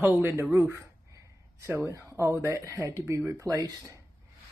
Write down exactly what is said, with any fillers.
hole in the roof. So all that had to be replaced.